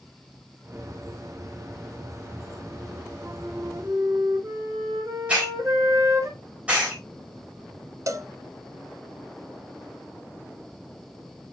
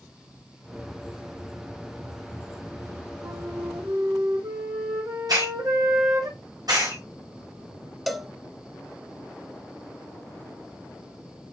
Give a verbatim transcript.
(no speech)